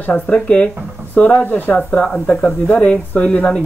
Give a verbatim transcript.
ಶಾಸ್ತ್ರಕ್ಕೆ ಸ್ವರಾಜ್ಯ ಶಾಸ್ತ್ರ ಅಂತ ಕರೆದಿದ್ದಾರೆ. ಸೊ ಇಲ್ಲಿ ನಾನು